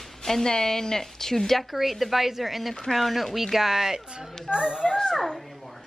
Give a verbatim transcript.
And then to decorate the visor and the crown, we got